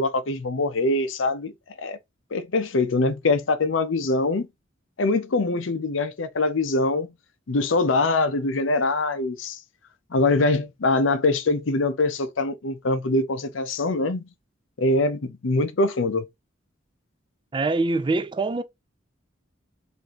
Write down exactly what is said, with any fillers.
local que eles vão morrer, sabe? É, é perfeito, né? Porque a gente está tendo uma visão... É muito comum em filme de guerra ter aquela visão dos soldados, dos generais. Agora, ao invés, na perspectiva de uma pessoa que está num, num campo de concentração, né? É muito profundo. É, e ver como